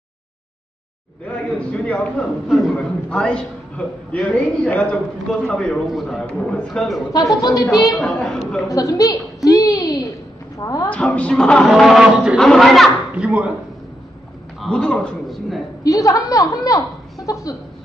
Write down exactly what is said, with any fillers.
내가 이거 지훈이가 편 편한 거야. 아이, 얘 내가 좀 국어 사회 이런 거 다 알고 생각을 못. 자, 첫 번째 팀. 자, 준비 시작. 잠시만. 아무 말다. 이게 뭐야? 모두가 맞추는 거. 쉽네. 이중에서 한 명, 한 명. 선착순.